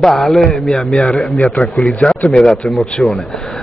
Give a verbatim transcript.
Mi ha, mi, ha, mi ha tranquillizzato e mi ha dato emozione.